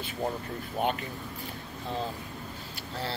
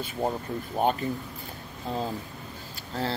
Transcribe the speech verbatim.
waterproof locking. Um, and